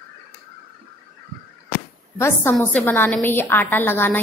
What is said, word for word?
बस समोसे बनाने में ये आटा लगाना